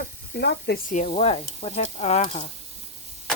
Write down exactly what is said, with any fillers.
Not this year. Why? What happened? Aha.